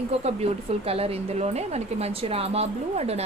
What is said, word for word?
ఇంకొక beautiful colour ఇందులోనే మనకి మంచి రామా బ్లూ అండ్